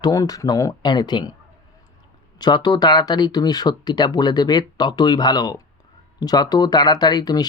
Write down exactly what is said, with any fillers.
Don't know anything. যত তাড়াতাড়ি তুমি সত্যিটা বলে দেবে ততই ভালো, যত তাড়াতাড়ি তুমি